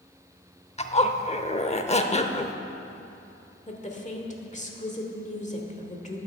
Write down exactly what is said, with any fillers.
Like the faint, exquisite music of a dream.